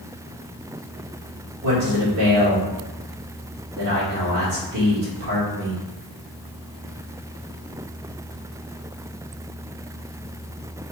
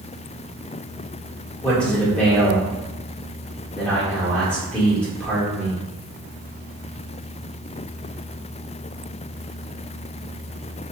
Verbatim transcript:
What does it avail that I now ask thee to part me?